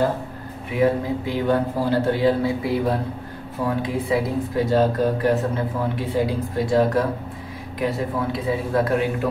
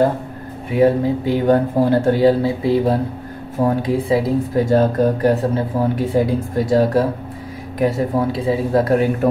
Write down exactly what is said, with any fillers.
Realme P one phone है तो Realme P one phone की सेटिंग्स पे जाकर कैसे अपने फ़ोन की सेटिंग्स पे जाकर कैसे फ़ोन की सेटिंग्स जाकर रिंगटोन